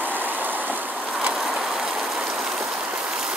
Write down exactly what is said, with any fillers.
(no speech)